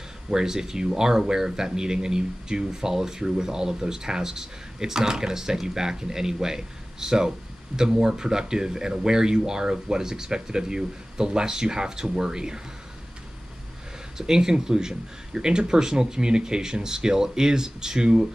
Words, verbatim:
Whereas if you are aware of that meeting and you do follow through with all of those tasks, it's not going to set you back in any way. So the more productive and aware you are of what is expected of you, the less you have to worry. So in conclusion, your interpersonal communication skill is to